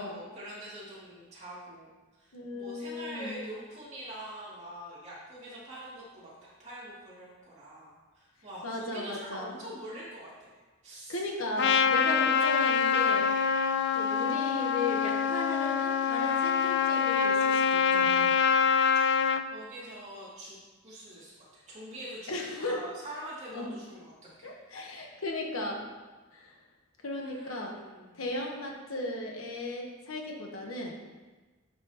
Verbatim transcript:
어, 그런 데서 좀 자고 음. 뭐 생활용품이랑 막 약국에서 파는 것도 막 다 팔고 그럴 거라 와 맞아 맞아 엄청 몰릴 것 같아. 그니까 내가 걱정하는 게 우리를 약화하려는 다른 생존자들이 있을 수도 있잖아. 거기서 죽을 수도 있을 것 같아. 좀비에서 죽으니까 사람한테 먼저 죽으면 어떡해? 그니까 그러니까 대형마트에 살기보다는